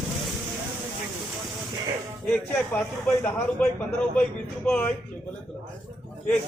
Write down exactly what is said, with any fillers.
एकशे पाच रुपये, दहा रुपये, पंधरा रुपये, वीस रुपये.